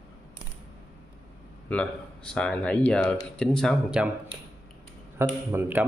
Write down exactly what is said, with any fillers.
Nè, xài nãy giờ chín mươi sáu phần trăm, thích mình cắm